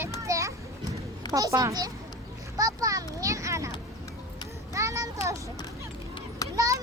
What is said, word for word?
Папа. Папа, мне Анна. Анна тоже.